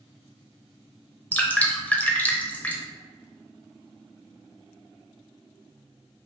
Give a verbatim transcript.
(no speech)